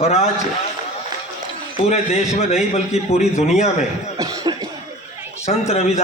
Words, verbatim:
और आज पूरे देश में नहीं बल्कि पूरी दुनिया में संत रविदास